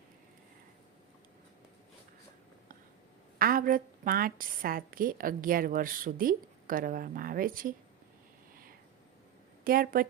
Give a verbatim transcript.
આ વ્રત પાંચ સાત કે અગિયાર વર્ષ સુધી કરવામાં આવે છે. ત્યાર પછી